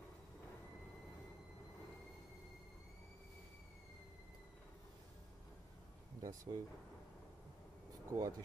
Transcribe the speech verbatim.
Da svoj вклад